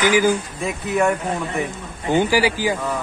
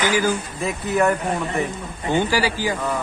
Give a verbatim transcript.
ਕਿਹੜੀ ਤੂੰ ਦੇਖੀ ਆ ਫੋਨ ਤੇ ਫੋਨ ਤੇ ਦੇਖੀ ਆ